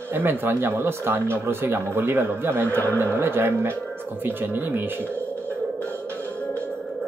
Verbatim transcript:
E mentre andiamo allo stagno proseguiamo col livello ovviamente prendendo le gemme, sconfiggendo i nemici